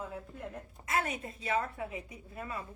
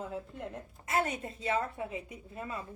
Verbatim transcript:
On aurait pu la mettre à l'intérieur, ça aurait été vraiment beau.